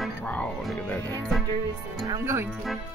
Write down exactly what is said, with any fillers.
Wow, look at that. I'm going to.